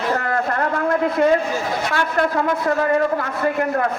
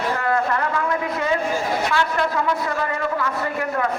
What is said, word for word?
সারা বাংলাদেশের পাঁচটা সমাজসেবার এরকম আশ্রয় কেন্দ্র আছে।